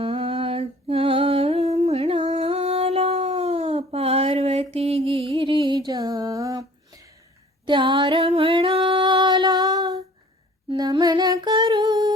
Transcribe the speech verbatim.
म्हणाला पार्वती गिरिजा, त्या रमणाला नमन करू